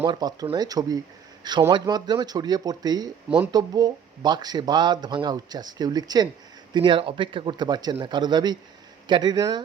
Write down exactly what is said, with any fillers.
আমার পাত্র নয় ছবি সমাজ মাধ্যমে ছড়িয়ে পড়তেই মন্তব্য বাক্সে বাঁধ ভাঙা উচ্ছ্বাস। কেউ লিখছেন তিনি আর অপেক্ষা করতে পারছেন না। কারো দাবি ক্যাটরিনা